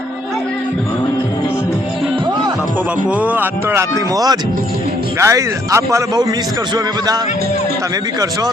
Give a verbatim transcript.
બાપુ બાપુ આજ તો રાતની મોજ ગાઈઝ. આ પલ બહુ મિસ કરશું અમે બધા, તમે બી કરશો.